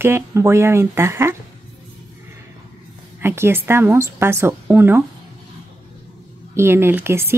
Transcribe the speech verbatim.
que voy a ventaja. Aquí estamos, paso uno, y en el que sí